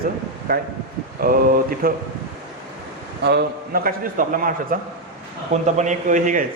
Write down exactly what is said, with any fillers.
काय तिथं नकाशा दिसतो आपल्या महाराष्ट्राचा, कोणता पण एक हे घ्यायचं,